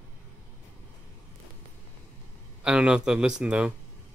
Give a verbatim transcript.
I don't know if they'll listen though.